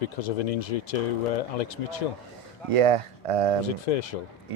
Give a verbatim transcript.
because of an injury to uh, Alex Mitchell. Yeah. Um, Was it facial?